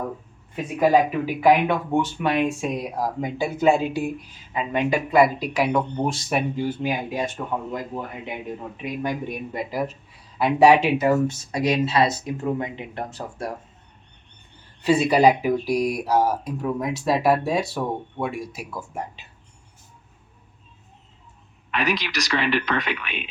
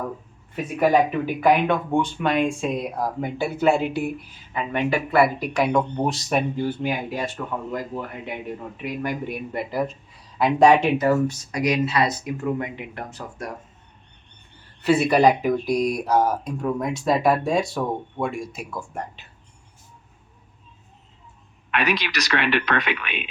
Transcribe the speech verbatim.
physical activity kind of boosts my say uh, mental clarity, and mental clarity kind of boosts and gives me ideas to how do I go ahead and you know train my brain better, and that in terms again has improvement in terms of the physical activity uh, improvements that are there. So what do you think of that? I think you've described it perfectly.